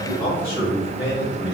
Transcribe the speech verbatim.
The officer who commanded the